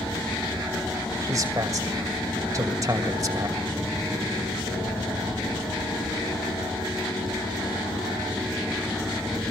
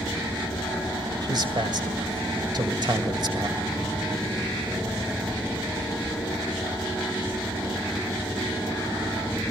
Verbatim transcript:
Just fast enough to the target spot.